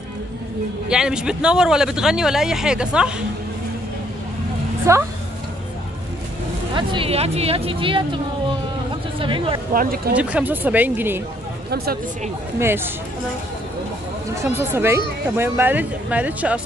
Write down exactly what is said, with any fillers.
يعني مش بتنور ولا بتغني ولا اي حاجه، صح؟ صح؟ هاتي هاتي هاتي ديت خمسة وسبعين وعندك بتجيب خمسة وسبعين جنيه. خمسة وتسعين. ماشي. خمسة وسبعين. طب ما قالتش ما قالتش